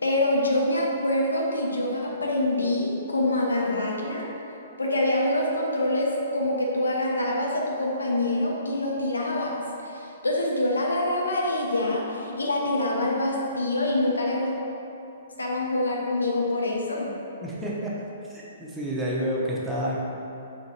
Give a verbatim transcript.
pero yo me acuerdo que yo aprendí cómo agarrarla, porque había unos controles como que tú agarrabas a tu compañero y lo tirabas. Entonces yo la agarraba a ella y la tiraba al vacío y nunca le gustaban jugar conmigo por eso. Sí, de ahí veo que está